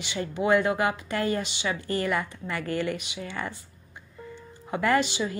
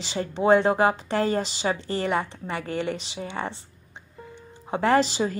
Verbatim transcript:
és egy boldogabb, teljesebb élet megéléséhez. Ha belső